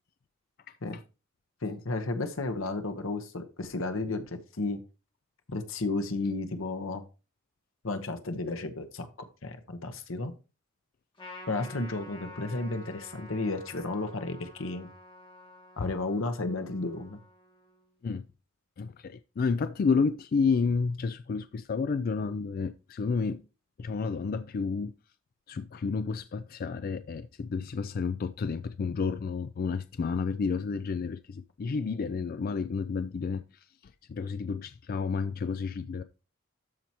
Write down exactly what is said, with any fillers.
Eh, sì, mi piacerebbe essere un ladro, però questo- questi ladri di oggetti preziosi, tipo tipo Uncharted, mi piacerebbe un sacco, è fantastico. Un altro gioco che pure sarebbe interessante viverci, però non lo farei perché avrei paura, sarebbe Until Dawn. Mm, ok. No, infatti quello che ti... cioè su quello su cui stavo ragionando è, secondo me, diciamo, la domanda più su cui uno può spaziare è se dovessi passare un tot tempo, tipo un giorno o una settimana per dire cose del genere, perché se dici vivere è normale che uno ti va a dire sempre così tipo G T A o Mine, cioè cose chill.